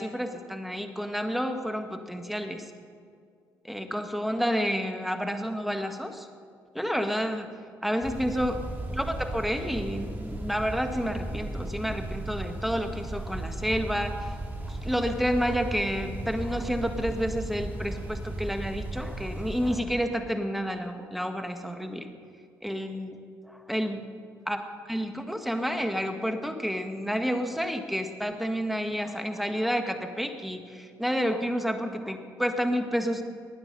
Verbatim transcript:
cifras están ahí. Con AMLO fueron potenciales. Eh, con su onda de abrazos no balazos. Yo la verdad, a veces pienso, yo voté por él y la verdad sí me arrepiento. Sí me arrepiento de todo lo que hizo con la selva. Lo del Tren Maya, que terminó siendo tres veces el presupuesto que él había dicho, que ni, ni siquiera está terminada la, la obra, es horrible. El, el, el, ¿cómo se llama? El aeropuerto que nadie usa y que está también ahí en salida de Ecatepec y nadie lo quiere usar porque te cuesta mil pesos